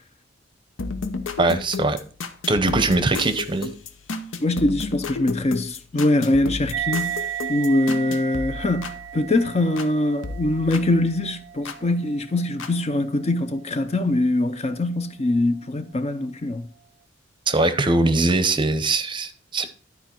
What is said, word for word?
Ouais, c'est vrai. Toi, du coup, tu mettrais qui, tu m'as dit? Moi, je t'ai dit, je pense que je mettrais ouais, Ryan Cherky ou euh, peut-être un Michael Olise. Je pense pas qu'il, je pense qu'il joue plus sur un côté qu'en tant que créateur, mais en créateur, je pense qu'il pourrait être pas mal non plus, hein. C'est vrai que Olysée, c'est c'est